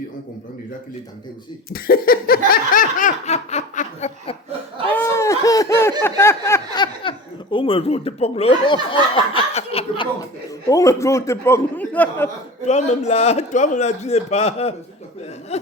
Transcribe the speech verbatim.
On comprend déjà qu'il est tenté aussi. On me joue tes pongles. On me joue tes pongles. Toi-même là, toi-même là, tu n'es pas.